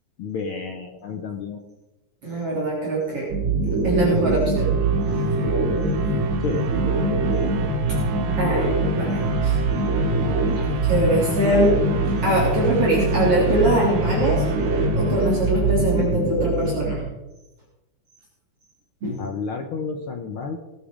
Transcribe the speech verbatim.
Bien, a mí también. La verdad creo que es la mejor opción. Sí. Ay, vale. Que este, ah, ¿qué preferís? ¿Hablar con los animales o conocer los pensamientos de otra persona? Hablar con los animales.